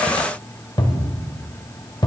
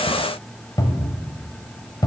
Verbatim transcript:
(no speech)